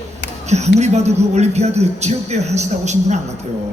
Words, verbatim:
아무리 봐도 그 올림피아드 체육대회 하시다 오신 분은 안 같아요.